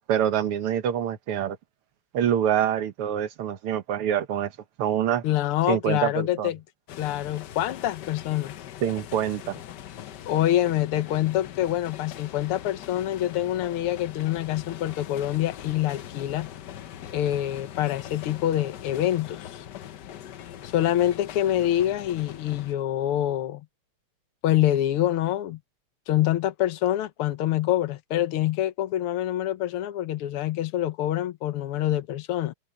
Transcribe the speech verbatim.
pero también necesito como enseñar el lugar y todo eso. No sé si me puedes ayudar con eso. Son unas No, cincuenta claro que personas. te, claro. ¿Cuántas personas? cincuenta. Óyeme, te cuento que, bueno, para cincuenta personas, yo tengo una amiga que tiene una casa en Puerto Colombia y la alquila eh, para ese tipo de eventos. Solamente que me digas y, y yo, pues le digo, no, son tantas personas, ¿cuánto me cobras? Pero tienes que confirmarme el número de personas porque tú sabes que eso lo cobran por número de personas.